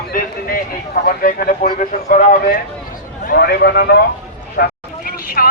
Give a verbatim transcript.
আমাদের দিনে এই খাবারটা এখানে পরিবেশন করা হবে ঘরে বানানো